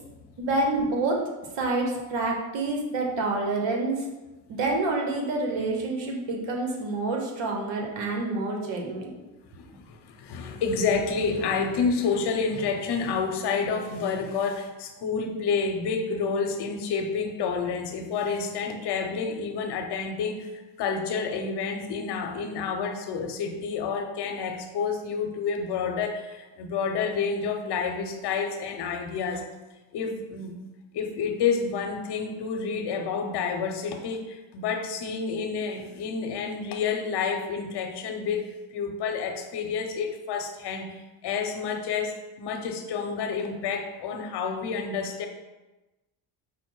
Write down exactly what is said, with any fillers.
When both sides practice the tolerance, then only the relationship becomes more stronger and more genuine. Exactly. I think social interaction outside of work or school play big roles in shaping tolerance. If, for instance, traveling, even attending culture events in our, in our so- city or can expose you to a broader broader range of lifestyles and ideas. If if it is one thing to read about diversity, but seeing in a, in an real life interaction with people experience it firsthand as much as much stronger impact on how we understand